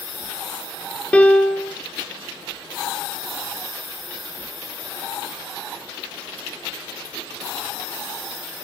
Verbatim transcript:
(no speech)